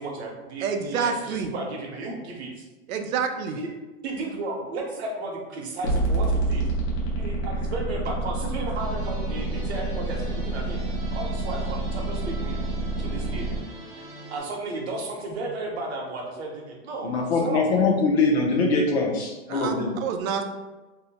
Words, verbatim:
The, exactly. The people are giving you, give it. Exactly. He, he did wrong. Let's say everybody criticize him for what he did. He, and it's very, very bad. Considering how everybody, the entire contest is looking at him, all this while from the Champions League to this game. And suddenly he does something very, very bad and what defending it. No. My former colleague now, they don't get class. Uh, that was not.